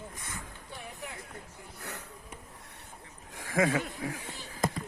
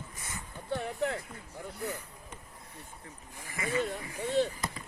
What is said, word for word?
Отдай, отдай. Хорошо.